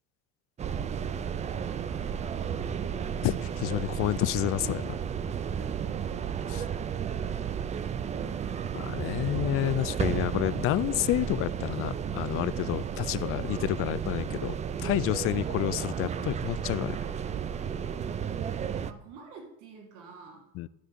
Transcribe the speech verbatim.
非常にコメントしづらそうやな。まあね、確かにね、これ男性とかやったらな、あの、ある程度立場が似てるからまだいいけど、対女性にこれをするとやっぱり変わっちゃうよね。困るっていうか、うん。